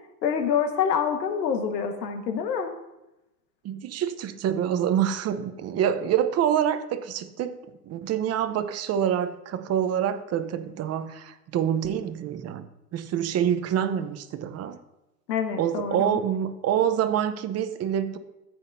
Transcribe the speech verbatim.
Böyle görsel algın bozuluyor sanki, değil mi? E, küçüktük tabii o zaman. Ya yapı olarak da küçüktük. Dünya bakışı olarak, kafa olarak da tabii daha dolu değildi yani. Bir sürü şey yüklenmemişti daha. Evet, O, doğru. o, o zamanki biz ile bu